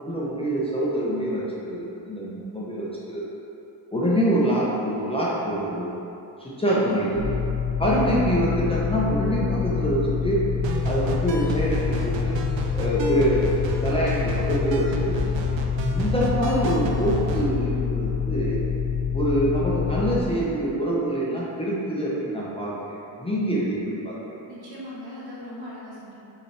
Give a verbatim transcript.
உள்ள போய் செவுத்துல போய் வச்சுக்கிறது. இந்த மொபைல வச்சுக்கிறது. உடனே ஒரு லாக் ஒரு லாக் போடுறது. ஸ்விட்ச் ஆஃப் பண்ணிடுறது. படுக்கைக்கு வந்துட்டாங்கன்னா உடனே பக்கத்துல வச்சுட்டு அத வந்து சைலன்ட் அ ஒரு தலாயின்னு பக்கத்துல வச்சுக்கிறது. இந்த மாதிரி ஒரு போக்கு வந்து ஒரு நமக்கு நல்லது செய்யக்கூடிய உறவுகளை எல்லாம் கெடுக்குது அப்படின்னு நான் பார்க்கிறேன். நீங்க இதை எப்படி பார்க்குறீங்க? நிச்சயமாங்க. அதாவது ரொம்ப அழகா சொன்னீங்க.